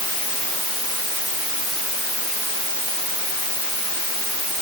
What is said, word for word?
(no speech)